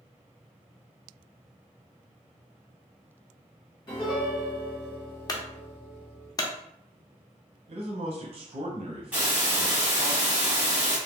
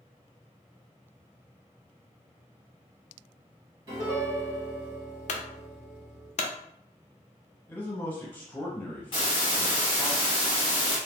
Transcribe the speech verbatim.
It is a most extraordinary feat.